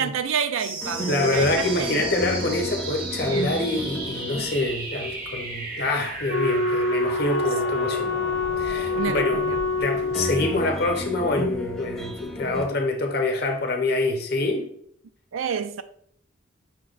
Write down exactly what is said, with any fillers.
Me encantaría ir ahí, Pablo. La verdad que imagínate hablar con ella, poder charlar y, y no sé, con... Ah, Dios mío, me imagino que estoy emocionado. Bueno, seguimos la próxima o en, en la otra me toca viajar por a mí ahí, ¿sí? Eso.